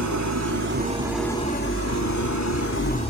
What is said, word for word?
(no speech)